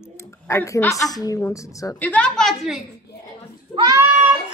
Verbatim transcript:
I can uh, see once it's up. Is that Patrick? What?